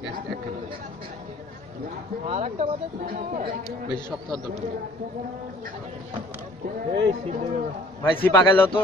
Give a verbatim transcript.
বেশি সপ্তাহ দরকার ভাই, সিপ আগাইলো তো।